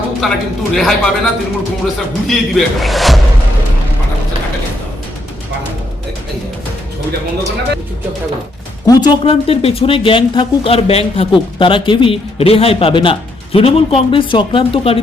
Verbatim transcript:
তারা কিন্তু রেহাই পাবে না, তৃণমূল কংগ্রেসরা ঘুরিয়ে দিবে একেবারে। কুচক্রান্তের পেছনে গ্যাং থাকুক আর ব্যাং থাকুক, তারা কেউই রেহাই পাবে না। তৃণমূল কংগ্রেস চক্রান্তকারী